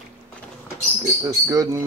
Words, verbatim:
Get this good and